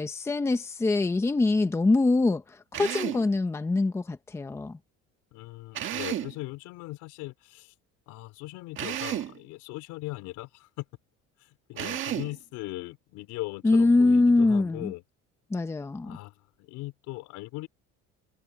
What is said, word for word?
에스엔에스의 이 힘이 너무 커진 거는 맞는 것 같아요. 음 네. 그래서 요즘은 사실 아 소셜 미디어가 이게 소셜이 아니라 그냥 비즈니스 미디어처럼 보이기도 음. 하고 맞아요. 아 이 또 알고리